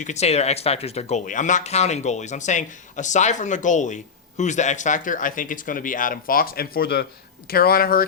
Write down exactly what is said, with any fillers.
you could say their X factor is their goalie. I'm not counting goalies. I'm saying aside from the goalie, who's the X factor, I think it's going to be Adam Fox. And for the Carolina Hurricanes,